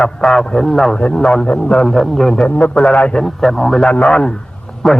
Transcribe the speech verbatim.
หลับตาเห็นนั่งเห็นนอนเห็นเดินเห็นยืนเห็นนึกเวลาเห็นแจ่มเวลานอนเมื่อ